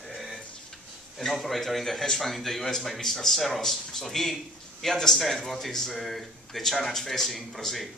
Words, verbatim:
uh, an operator in the hedge fund in the U S by Mister Seros. So he, he understands what is uh, the challenge facing Brazil.